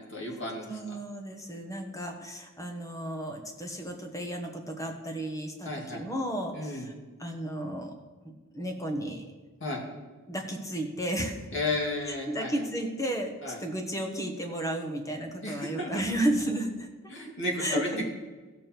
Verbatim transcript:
とはよくあるんですか？そうです。なんか、あの、ちょっと仕事で嫌なことがあったりした時はいはい。も、うん。あの、猫にはい。抱きついてええ、はいはい。抱きついて、ちょっとはい。愚痴を聞いてもらうみたいなことはよくあります。猫喋って